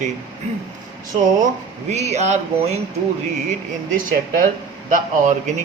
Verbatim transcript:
So we are going to read in this chapter the organic